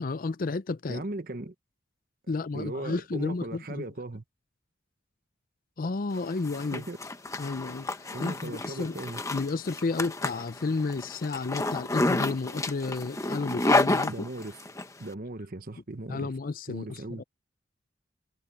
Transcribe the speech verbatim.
آه، أكتر حتّة يا بتاعة عم اللي كان لأ ما اللي هو قُلتليش إجرام أمك مطلوب في الإرهاب يا طه. آه، أيوه، أيوه، فاكر؟ أيوه، أيوه. أمك عارف اللي الإرهاب يا بيأثّر طه. اللي بيأثّر فيّا أوي بتاع فيلم الساعة اللي هو بتاع القطر ده لمّا القطر قلب آه وبتاع. ده مقرف، ده مقرف يا صاحبي، لا، لا، مقرف، مؤثّر، مقرف مؤثّر أوي.